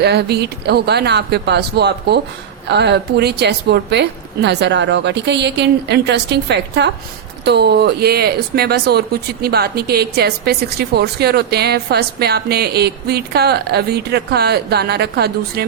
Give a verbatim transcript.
Wheat होगा ना आपके पास, वो आपको पूरी चेस बोर्ड पे नजर आ रहा होगा। ठीक है, ये एक इंटरेस्टिंग फैक्ट था। तो ये उसमें बस और कुछ इतनी बात नहीं कि एक चेस पे सिक्सटी फोर स्क्वायर होते हैं। फर्स्ट में आपने एक वीट का वीट रखा, दाना रखा, दूसरे